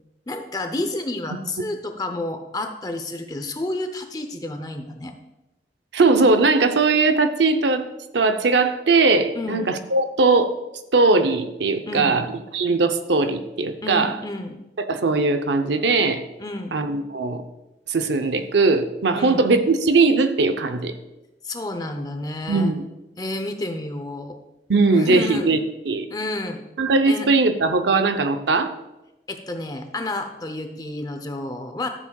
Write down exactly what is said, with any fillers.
なんかディズニーはツーとかもあったりするけど、そういう立ち位置ではないんだね。そうそう、なんかそういう立ち位置とは違って、うん、なんかショートストーリーっていうか、うん、インドストーリーっていうか、うんうん、なんかそういう感じで、うん、あの進んでいく、まあ本当別シリーズっていう感じ。そうなんだね。うん、えー、見てみよう。うん、ぜひぜひ。うん。ファンタジースプリングスは他はなんか乗った？えっとね、アナと雪の女王は